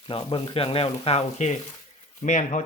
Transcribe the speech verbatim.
เนาะเบิ่งเครื่องแล้วลูกค้าโอเคแม่นเขา